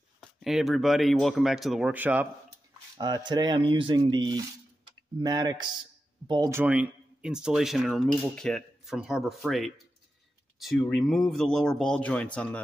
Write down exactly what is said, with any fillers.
Hey everybody, welcome back to the workshop. Uh, today I'm using the Maddox ball joint installation and removal kit from Harbor Freight to remove the lower ball joints on the